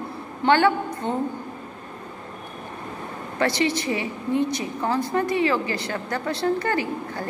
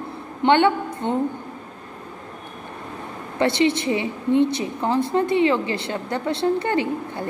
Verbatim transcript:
મતલબ વુ પછી છે નીચે કૌંસમાંથી યોગ્ય શબ્દ પસંદ કરી ખાલી